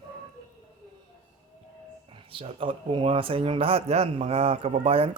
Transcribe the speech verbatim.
Shout out po uh, sa inyong lahat yan, mga kababayan ko.